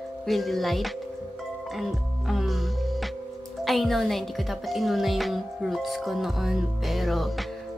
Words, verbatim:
really light. And, um, I know na hindi ko dapat inuna yung roots ko noon, pero